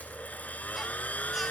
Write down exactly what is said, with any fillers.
(no speech)